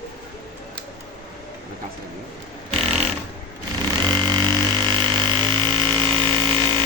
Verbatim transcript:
কাঁচা